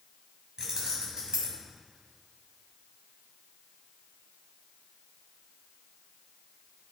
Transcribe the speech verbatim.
(no speech)